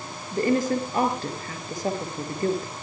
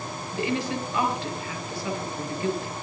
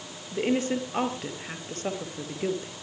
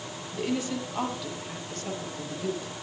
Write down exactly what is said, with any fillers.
The innocent often have to suffer for the guilty.